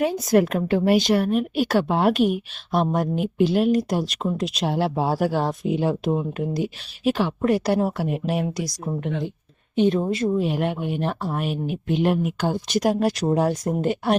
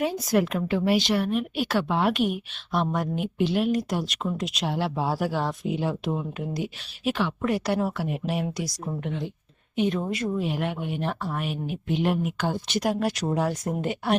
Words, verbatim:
Friends, welcome to my channel. ఇక బాగి అమర్ని పిల్లల్ని తలుచుకుంటూ చాలా బాధగా ఫీల్ అవుతూ ఉంటుంది. ఇక అప్పుడే తను ఒక నిర్ణయం తీసుకుంటుంది. ఈరోజు ఎలాగైనా ఆయన్ని పిల్లల్ని ఖచ్చితంగా చూడాల్సిందే అని